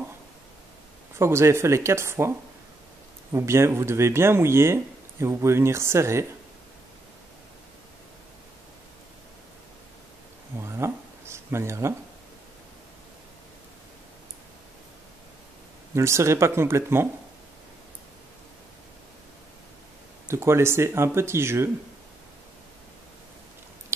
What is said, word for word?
Une fois que vous avez fait les quatre fois, vous, bien, vous devez bien mouiller et vous pouvez venir serrer. Voilà, de cette manière-là. Ne le serrez pas complètement. De quoi laisser un petit jeu.